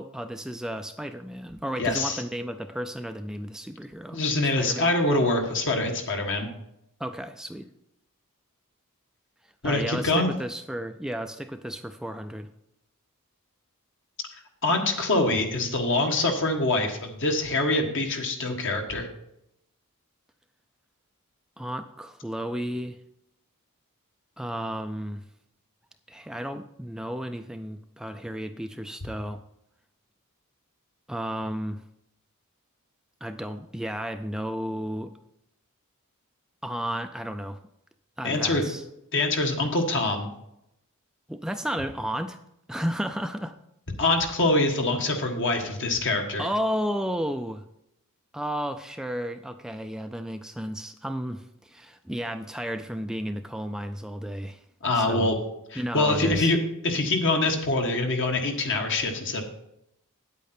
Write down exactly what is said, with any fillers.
oh, this is uh, Spider-Man. Or wait, yes. does it want the name of the person or the name of the superhero? Just the name of the either would have worked with Spider. It's Spider-Man. Okay, sweet. All right, yeah, let's going. stick with this for yeah, let's stick with this for four hundred. Aunt Chloe is the long-suffering wife of this Harriet Beecher Stowe character. Aunt Chloe. Um, I don't know anything about Harriet Beecher Stowe. Um, I don't. Yeah, I have no. Aunt. I don't know. The answer is the answer is Uncle Tom. That's not an aunt. Aunt Chloe is the long-suffering wife of this character. Oh, oh, sure. Okay, yeah, that makes sense. Um, yeah, I'm tired from being in the coal mines all day. Ah, uh, so, well, you know. Well, if you, if you if you keep going this poorly, you're going to be going to eighteen-hour shifts instead.